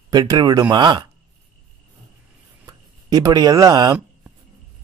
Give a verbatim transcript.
பெற்றுவிடுமா? இப்படியெல்லாம்